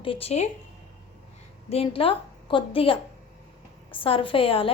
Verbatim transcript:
ఇచ్చి దీంట్లో కొద్దిగా సర్ఫ్ వేయాలి.